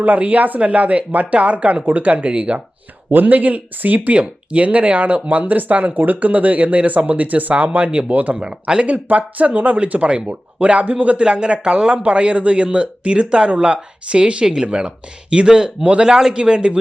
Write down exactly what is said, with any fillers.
ഉള്ള റിയാസിനല്ലാതെ മറ്റാർക്കാണ് കൊടുക്കാൻ കഴിയുക? ഒന്നുകിൽ സി പി എം എങ്ങനെയാണ് മന്ത്രിസ്ഥാനം കൊടുക്കുന്നത് എന്നതിനെ സംബന്ധിച്ച് സാമാന്യ ബോധം വേണം, അല്ലെങ്കിൽ പച്ച നുണ വിളിച്ച് പറയുമ്പോൾ ഒരു അഭിമുഖത്തിൽ അങ്ങനെ കള്ളം പറയരുത് എന്ന് തിരുത്താനുള്ള ശേഷിയെങ്കിലും വേണം. ഇത് മുതലാളിക്ക് വേണ്ടി